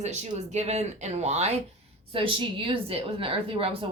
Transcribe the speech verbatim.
that she was given and why. So she used it within the earthly realm. So